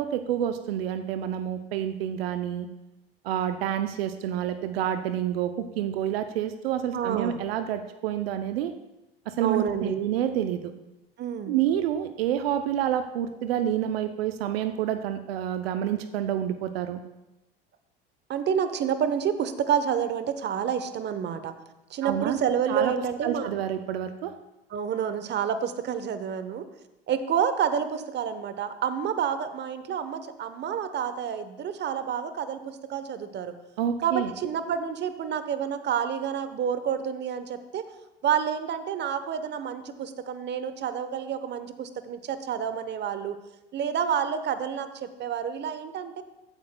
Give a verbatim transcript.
ఎక్కువగా వస్తుంది. అంటే మనము పెయింటింగ్ గానీ, ఆహ్, డాన్స్ చేస్తున్నా, లేకపోతే గార్డెనింగో, కుకింగో ఇలా చేస్తూ అసలు ఆ! సమయం ఎలా గడిచిపోయిందో అనేది అసలు మనకు అవునండి. తెలియనే తెలీదు. హ్మ్. మీరు ఏ హాబీలో అలా పూర్తిగా లీనమైపోయి సమయం కూడా గన్ ఆహ్, గమనించకుండా ఉండిపోతారు? అంటే నాకు చిన్నప్పటి నుంచి పుస్తకాలు చదవడం అంటే చాలా ఇష్టమనమాట. అవునా? చిన్నప్పుడు సెలవుల్లో చాలా ఏంటంటే పుస్తకాలు మా చదివారా ఇప్పటి వరకు? అవునవును. చాలా పుస్తకాలు చదివాను. ఎక్కువ కథల పుస్తకాలనమాట. అమ్మ బాగా మా ఇంట్లో అమ్మ చ అమ్మ, మా తాతయ్య ఇద్దరు చాలా బాగా కథల పుస్తకాలు చదువుతారు. ఓకే. కాబట్టి చిన్నప్పటి నుంచే ఇప్పుడు నాకేమైనా ఖాళీగా నాకు బోర్ కొడుతుంది అని చెప్తే, వాళ్ళేంటంటే నాకు ఏదైనా మంచి పుస్తకం నేను చదవగలిగే ఒక మంచి పుస్తకం ఇచ్చి అది చదవమనేవాళ్ళు. లేదా వాళ్ళే కథలు నాకు చెప్పేవారు. ఇలా ఏంటంటే